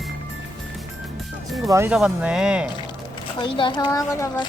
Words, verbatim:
친구 많이 잡았네. 거의 다 형아가 잡았어.